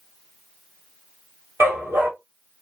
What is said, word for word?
(no speech)